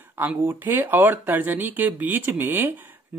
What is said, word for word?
अंगूठे और तर्जनी के बीच में